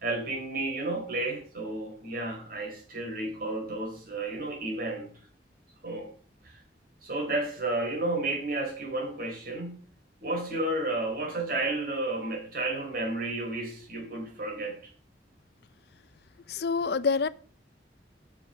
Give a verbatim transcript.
helping me, you know, play. So yeah, I still recall those, uh, you know, event. So so that's uh, you know made me ask you one question. What's your uh, what's a child uh, me- childhood memory you wish you could forget? So uh, there are